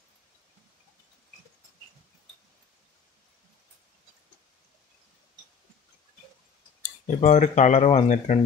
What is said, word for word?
ഇപ്പോൾ ഒരു കളർ വന്നിട്ടുണ്ട്.